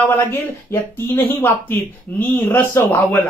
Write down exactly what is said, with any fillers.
लावा लागेल या तीनही बाबतीत नी रस व्हावं लागेल.